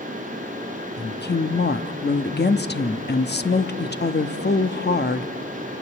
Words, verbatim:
And King Mark rode against him, and smote each other full hard,